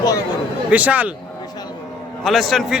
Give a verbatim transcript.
Vishal Holstein Friesian